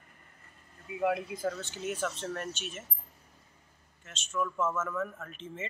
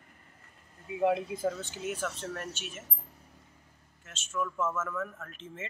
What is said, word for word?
क्योंकि गाड़ी की सर्विस के लिए सबसे मेन चीज़ है कैस्ट्रॉल पावर वन अल्टीमेट